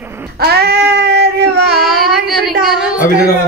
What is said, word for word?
अरे वाह। अभी